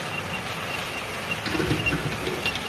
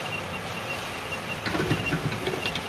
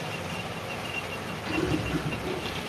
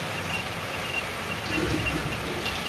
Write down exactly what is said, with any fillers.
(no speech)